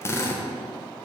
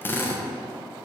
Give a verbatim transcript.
(no speech)